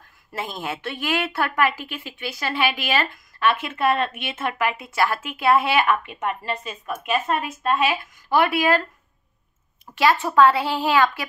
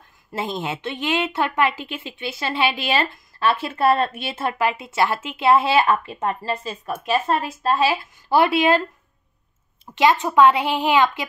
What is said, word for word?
नहीं है। तो ये थर्ड पार्टी की सिचुएशन है डियर। आखिरकार ये थर्ड पार्टी चाहती क्या है, आपके पार्टनर से इसका कैसा रिश्ता है, और डियर क्या छुपा रहे हैं आपके